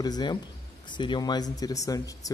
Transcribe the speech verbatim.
por exemplo, que seriam mais interessantes de ser